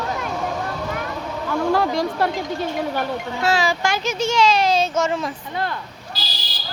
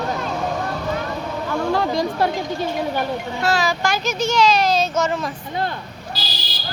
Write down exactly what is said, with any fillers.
আমরা বেঞ্চ পার্কের দিকে গেলে ভালো হতো। হ্যাঁ, পার্কের দিকে গরম আছে।